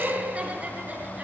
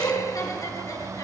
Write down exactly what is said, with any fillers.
(no speech)